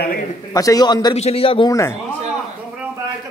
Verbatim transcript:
अच्छा यो अंदर भी चली जा, घूमना है।